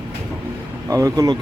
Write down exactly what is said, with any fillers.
A ver con lo que